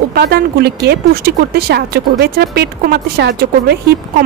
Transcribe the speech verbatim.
উপাদানগুলিকে পুষ্টি করতে সাহায্য করবে, এছাড়া পেট কমাতে সাহায্য করবে, হিপ